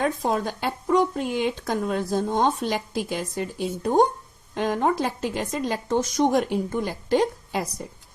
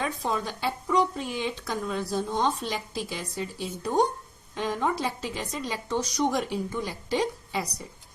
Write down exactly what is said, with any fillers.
for the appropriate conversion of lactic acid into uh, not lactic acid, lactose sugar into lactic acid.